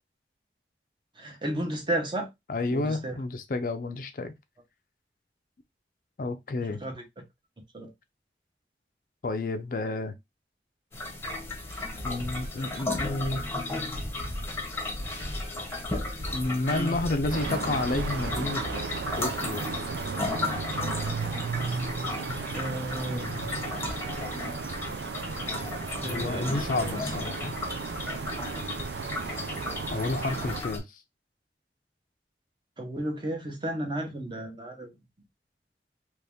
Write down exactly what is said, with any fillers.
البوندستاغ صح؟ ايوه، بوندستاغ. بوندستاج او بوندشتاج. مش اوكي. قاعد يتأكد بصراحة. طيب آه، م- م- م- م- ما النهر الذي تقع عليه مدينة طوكيو؟ آه، هو دي صعبة الصراحة. أول حرف الكاف. أوله كيف؟ استنى، أنا عارف ال- أنا عارف.